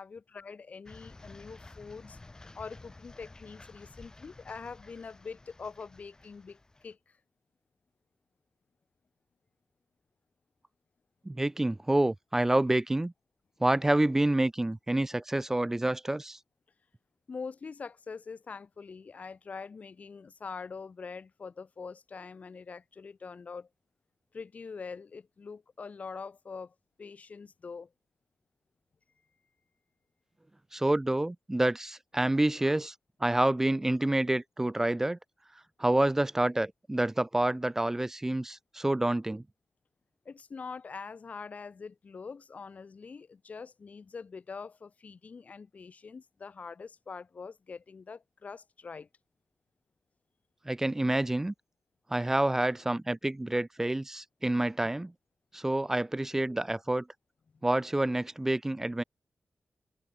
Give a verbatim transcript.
Have you tried any uh, new foods or cooking techniques recently? I have been a bit of a baking big kick. Baking. Oh, I love baking. What have you been making? Any success or disasters? Mostly successes, thankfully. I tried making sourdough bread for the first time and it actually turned out pretty well. It took a lot of uh, patience though. Sourdough, that's ambitious. I have been intimidated to try that. How was the starter? That's the part that always seems so daunting. It's not as hard as it looks, honestly. It just needs a bit of uh, feeding and patience. The hardest part was getting the crust right. I can imagine. I have had some epic bread fails in my time, so I appreciate the effort. What's your next baking adventure?